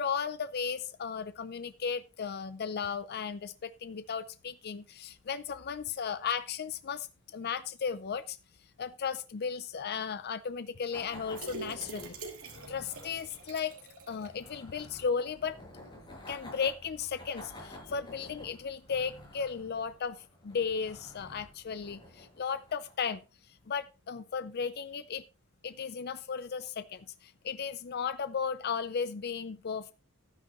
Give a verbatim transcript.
all the ways uh, communicate uh, the love and respecting without speaking. When someone's uh, actions must match their words, uh, trust builds uh, automatically and also naturally. Trust is like uh, it will build slowly but can break in seconds. For building it will take a lot of days, uh, actually lot of time, but uh, for breaking it it it is enough for the seconds. It is not about always being perfect,